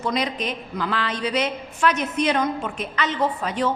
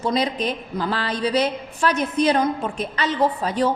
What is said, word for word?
poner que mamá y bebé fallecieron porque algo falló